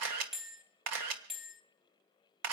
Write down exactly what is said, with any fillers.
(no speech)